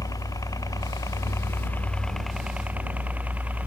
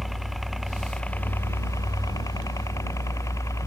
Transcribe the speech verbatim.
(no speech)